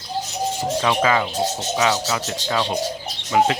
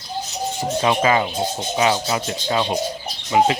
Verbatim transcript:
ศูนย์ เก้า เก้า หก หก เก้า เก้า เจ็ด เก้า หกบันทึก